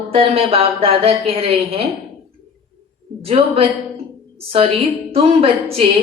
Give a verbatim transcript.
उत्तर में बाप दादा कह रहे हैं, जो बच सॉरी तुम बच्चे